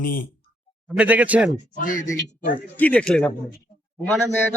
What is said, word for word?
আপনি দেখেছেন? কি দেখলেন আপনি? মানে